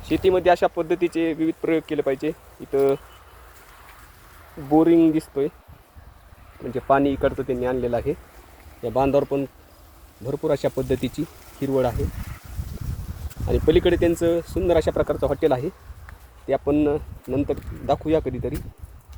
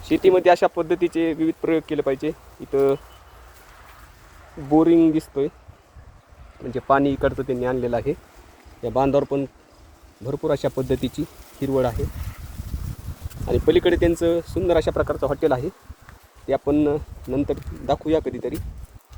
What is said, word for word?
शेतीमध्ये अशा पद्धतीचे विविध प्रयोग केले पाहिजे. इथं बोरिंग दिसतोय, म्हणजे पाणी इकडचं त्यांनी आणलेलं आहे. या बांधावर पण भरपूर अशा पद्धतीची हिरवळ आहे. आणि पलीकडे त्यांचं सुंदर अशा प्रकारचं हॉटेल आहे. ते आपण नंतर दाखवूया कधीतरी.